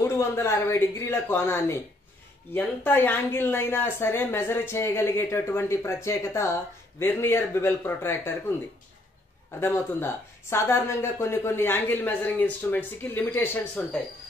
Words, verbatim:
మూడు వందల అరవై డిగ్రీల కోణాన్ని ఎంత యాంగిల్ అయినా సరే మెజర్ చేయగలిగేటటువంటి ప్రత్యేకత వెర్నియర్ బివెల్ ప్రొట్రాక్టర్ కు ఉంది. అర్థమవుతుందా? సాధారణంగా కొన్ని కొన్ని యాంగిల్ మెజరింగ్ ఇన్స్ట్రుమెంట్స్ కి లిమిటేషన్స్ ఉంటాయి.